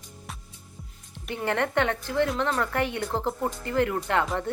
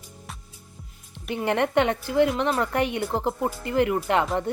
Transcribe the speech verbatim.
അപ്പം ഇങ്ങനെ തിളച്ച് വരുമ്പോൾ നമ്മുടെ കയ്യിലേക്കൊക്കെ പൊട്ടി വരും കേട്ടോ. അപ്പം അത്